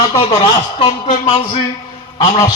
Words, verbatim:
রাজতন্ত্রের মানছি আমরা